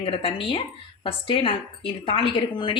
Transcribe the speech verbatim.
ங்கிற தண்ணியை ஃபஸ்ட்டே நான் இது தாளிக்கிறதுக்கு முன்னாடி